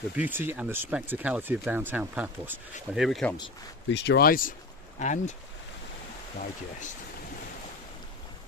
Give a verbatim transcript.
the beauty and the spectacality of downtown Paphos. And here it comes. Feast your eyes and digest.